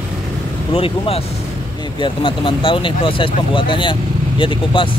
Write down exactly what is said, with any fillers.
sepuluh ribu mas. Ini biar teman-teman tahu nih proses pembuatannya. Ya dikupas.